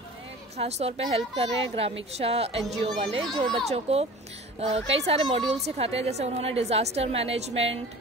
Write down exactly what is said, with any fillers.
ख़ास तौर पे हेल्प कर रहे हैं ग्रामीक्षा एनजीओ वाले, जो बच्चों को कई सारे मॉड्यूल सिखाते हैं। जैसे उन्होंने डिज़ास्टर मैनेजमेंट,